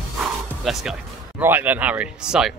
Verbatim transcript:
Let's go. Right then, Harry. So